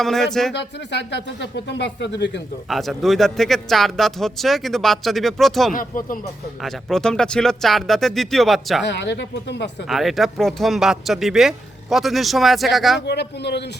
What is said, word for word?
কেমন হয়েছে? চার দাঁত হচ্ছে প্রথম বাচ্চা দিবে কিন্তু। আচ্ছা দুই দাঁত থেকে চার দাঁত হচ্ছে কিন্তু বাচ্চা দিবে প্রথম। হ্যাঁ প্রথম বাচ্চা দিবে। আচ্ছা প্রথমটা ছিল চার দাঁতে দ্বিতীয় বাচ্চা। হ্যাঁ আর এটা প্রথম বাচ্চা দিবে। আর এটা প্রথম বাচ্চা দিবে। কতদিন সময় আছে কাকা? পনেরো দিন